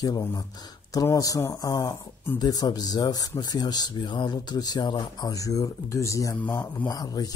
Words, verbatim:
كيلومتر. طرواسون ا نظيفة بزاف ما فيهاش صبيغة. لوتروتيان راه اجور. دوزيامون المحرك